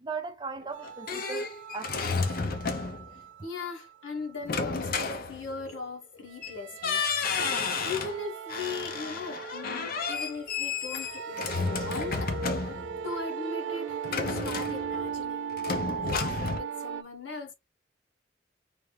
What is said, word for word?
That a kind of a physical activity. Yeah, and then comes the fear of replacement. Even if we, you know, mm, even if we don't want to admit it, we start imagining laughing with someone else